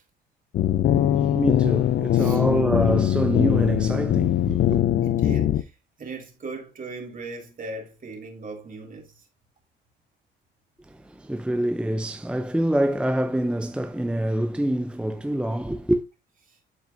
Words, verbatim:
Me too. It's all uh, so new and exciting. It is, and it's good to embrace that feeling of newness. It really is. I feel like I have been uh, stuck in a routine for too long.